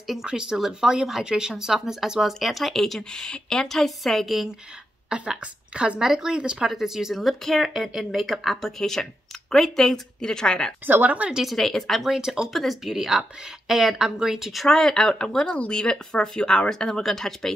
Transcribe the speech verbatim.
increase the lip volume, hydration, softness, as well as anti-aging, anti-sagging effects. Cosmetically, this product is used in lip care and in makeup application. Great things, need to try it out. So what I'm going to do today is I'm going to open this beauty up and I'm going to try it out. I'm going to leave it for a few hours and then we're going to touch base.